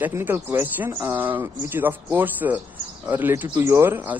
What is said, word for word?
technical question uh, which is of course uh, related to your uh,